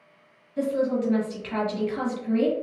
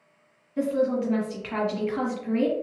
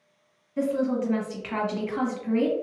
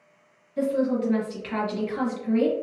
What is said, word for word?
This little domestic tragedy caused great